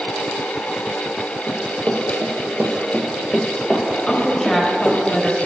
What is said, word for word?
Off the track,